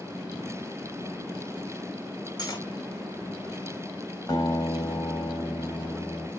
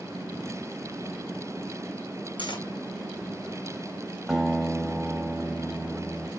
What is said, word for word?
(no speech)